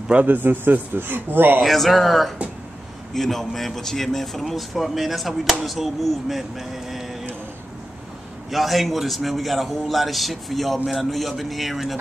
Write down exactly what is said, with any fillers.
Brothers and sisters. Raw. Yes, sir. You know, man. But yeah, man, for the most part, man, that's how we doing this whole movement, man. You know, y'all hang with us, man. We got a whole lot of shit for y'all, man. I know y'all been hearing about